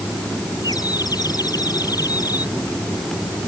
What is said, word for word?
(no speech)